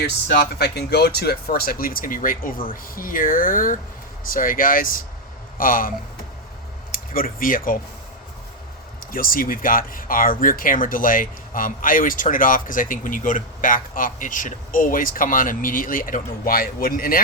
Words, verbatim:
your stuff. If I can go to it first, I believe it's going to be right over here. Sorry, guys. Um, if I go to vehicle, you'll see we've got our rear camera delay. Um, I always turn it off because I think when you go to back up, it should always come on immediately. I don't know why it wouldn't. And